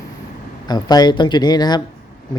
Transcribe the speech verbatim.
ไฟตรงจุดนี้นะครับ